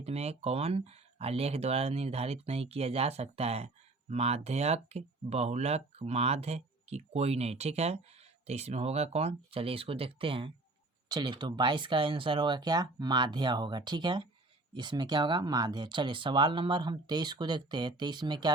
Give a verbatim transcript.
में कौन आलेख द्वारा निर्धारित नहीं किया जा सकता है? माध्यक, बहुलक, माध्य की कोई नहीं। ठीक है, तो इसमें होगा कौन? चलिए इसको देखते हैं। चलिए तो बाईस का आंसर होगा क्या? माध्य होगा। ठीक है, इसमें क्या होगा? माध्य। चलिए सवाल नंबर हम तेईस को देखते हैं। तेईस में क्या